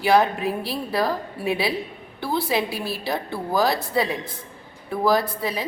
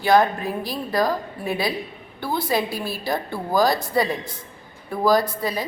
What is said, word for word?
you are bringing the needle two centimeters towards the lens, towards the lens.